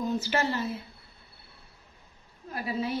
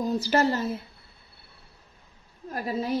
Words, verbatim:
कौन सा डालेंगे, अगर नहीं